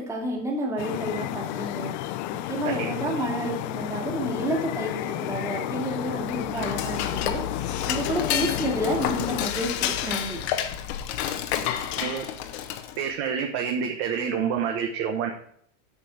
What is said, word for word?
அதுக்காக என்னென்ன வழிகள்லாம் பார்த்தீங்க? முக்கியமாக என்னென்னா மன அழுத்தம் வந்தாலும் நம்ம இலக்கை கைவிடக்கூடாது அப்படிங்கிறது வந்து ரொம்ப அழகாக இருக்குது. இது கூட பேசினதில் ரொம்ப மகிழ்ச்சி. நன்றி. பேசினதுலையும் பகிர்ந்துக்கிட்டதுலையும் ரொம்ப மகிழ்ச்சி. ரொம்ப